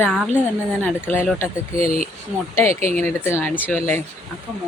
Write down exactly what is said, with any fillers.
രാവിലെ തന്നെ ഞാൻ അടുക്കളയിലോട്ടൊക്കെ കയറി മുട്ടയൊക്കെ ഇങ്ങനെ എടുത്ത് കാണിച്ചു അല്ലേ. അപ്പം